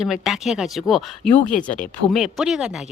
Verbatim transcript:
을 딱 해가지고 요 계절에 봄에 뿌리가 나게